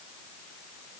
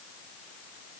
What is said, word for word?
(no speech)